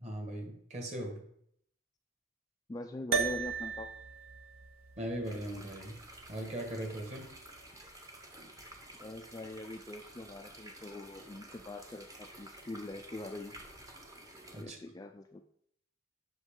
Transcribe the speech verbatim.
हाँ भाई, कैसे हो? बस भाई बढ़िया बढ़िया अपना बताओ। मैं भी बढ़िया हूँ भाई। और क्या कर रहे थे उसे? बस भाई अभी दोस्त लोग आ रहे थे तो उनसे बात कर रहा था अपनी स्कूल लाइफ के बारे में। अच्छा। कैसे क्या सब लोग।